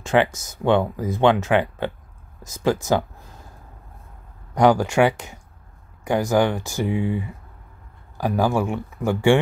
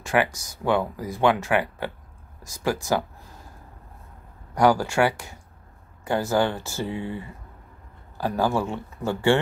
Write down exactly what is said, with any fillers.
tracks, well, there's one track, but it splits up. Part of the track goes over to another lagoon.